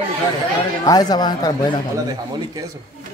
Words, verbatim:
Ah, esa van a estar buenas. Las de jamón y queso.